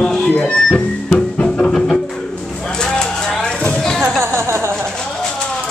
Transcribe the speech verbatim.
Shit.